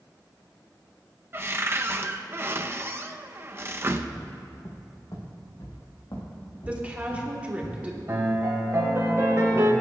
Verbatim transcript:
This casual drink did